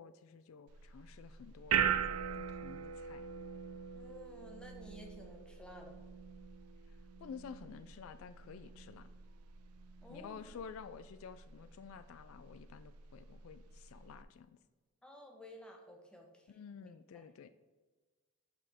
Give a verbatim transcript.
其实就尝试了很多不同的菜。嗯，那你也挺吃辣的吗？不能算很能吃辣，但可以吃辣。哦、你要说让我去叫什么中辣大辣，我一般都不会，我会小辣这样子。哦，微辣 ，OK OK，明嗯，对对白。对。